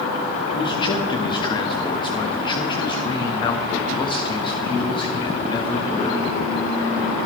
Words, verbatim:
was checked in these transports when the church was ringing out the blessings peals he had never heard.